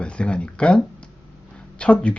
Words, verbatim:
발생하니까 첫 육